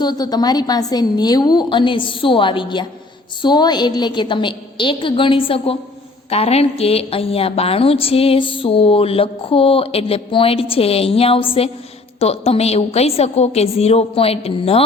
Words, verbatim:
તો તમારી પાસે નેવું અને સો આવી ગયા. સો એટલે કે તમે એક ગણી શકો, કારણ કે અહીંયા બાણું છે, સો લખો એટલે પોઈન્ટ છે અહીંયા આવશે, તો તમે એવું કહી શકો કે ઝીરો પોઈન્ટ નવ